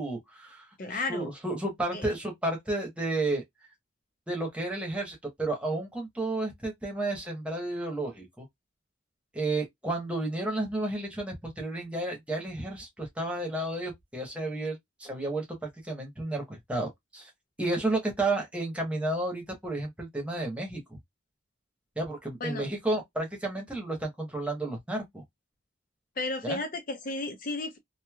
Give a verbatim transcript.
su, Claro, su, su parte, eh, su parte de, de lo que era el ejército, pero aún con todo este tema de sembrado ideológico, eh, cuando vinieron las nuevas elecciones posteriores, ya, ya el ejército estaba del lado de ellos, porque ya se había, se había vuelto prácticamente un narcoestado. Y eso es lo que estaba encaminado ahorita, por ejemplo, el tema de México. Ya, porque en bueno, México prácticamente lo están controlando los narcos. pero ¿ya? fíjate que sí, sí, dif-